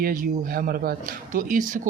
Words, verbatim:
ये यू है हमारे पास। तो इसको